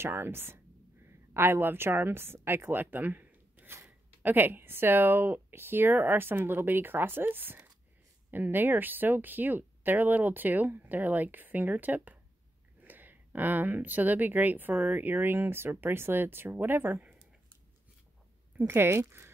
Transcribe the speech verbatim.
charms. I love charms. I collect them. Okay, so here are some little bitty crosses. And they are so cute. They're little too. They're like fingertip. Um, so they'll be great for earrings or bracelets or whatever. Okay.